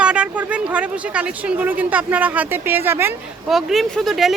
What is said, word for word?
Order করবেন ঘরে বসে কালেকশনগুলো কিন্তু আপনারা হাতে পেয়ে যাবেন। অগ্রিম শুধু ডেলি